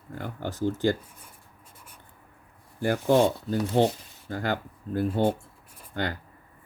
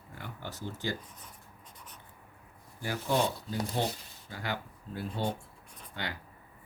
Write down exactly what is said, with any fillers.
เอาเอาศูนย์เจ็ดแล้วก็หนึ่งหกนะครับหนึ่งหกอ่า